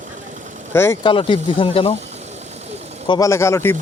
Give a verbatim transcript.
এই কালো টিপ দিছেন কেন? কপালে কালো টিপ